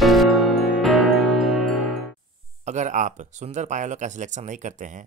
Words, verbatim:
अगर आप सुंदर पायलों का सिलेक्शन नहीं करते हैं